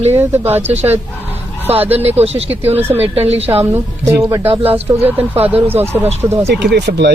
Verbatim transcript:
ਤੇ ਬਾਅਦ ਚ ਸ਼ਾਇਦ ਫਾਦਰ ਨੇ ਕੋਸ਼ਿਸ਼ ਕੀਤੀ ਉਹਨੂੰ ਸਮੇਟਣ ਲਈ ਸ਼ਾਮ ਨੂੰ ਤੇ ਉਹ ਵੱਡਾ ਬਲਾਸਟ ਹੋ ਗਿਆ ਤੇ father was also ਰਸ਼ਡ to the hospital.